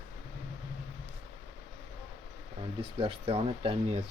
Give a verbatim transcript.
Display আসতে অনেক time নিয়েছে।